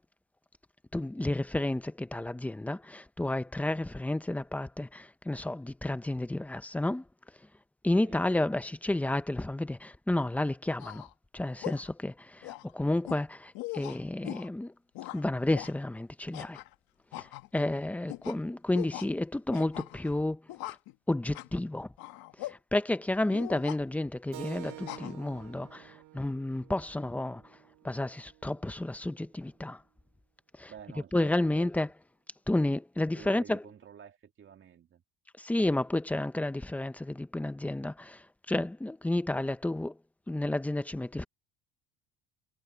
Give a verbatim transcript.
tu, le referenze che dà l'azienda, tu hai tre referenze da parte, che ne so, di tre aziende diverse, no? In Italia, vabbè, se ce li hai, te le fanno vedere. No, no, là le chiamano, cioè nel senso che, o comunque eh, vanno a vedere se veramente ce li hai. Eh, quindi sì, è tutto molto più oggettivo, perché chiaramente avendo gente che viene da tutto il mondo, non possono basarsi su, troppo sulla soggettività, Beh, perché no, poi certo, realmente tu ne, la lo differenza. devi controllare effettivamente. Sì, ma poi c'è anche la differenza che tipo in azienda, cioè in Italia tu nell'azienda ci metti